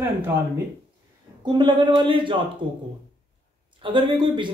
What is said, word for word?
अंतराल में कुंभ लगन वाले जातकों को अगर वे कोई बिजनेस